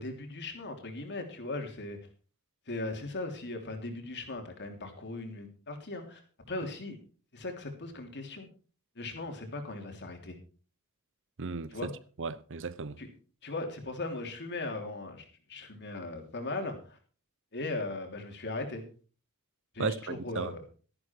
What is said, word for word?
début du chemin, entre guillemets, tu vois. je- C'est c'est euh, c'est ça aussi, enfin, début du chemin, tu as quand même parcouru une, une partie, hein. Après aussi, c'est ça que ça te pose comme question. Le chemin, on ne sait pas quand il va s'arrêter, Hmm, tu c'est vois. sûr. Ouais, exactement. Tu, tu vois, c'est pour ça, moi, je fumais avant, hein. je, je fumais euh, pas mal, et euh, bah, je me suis arrêté. Ouais, J'ai toujours, j'imagine ça. Ouais. euh,